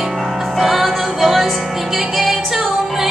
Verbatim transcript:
I found the voice I think it gave to me.